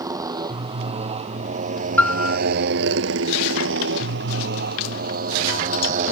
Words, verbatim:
(no speech)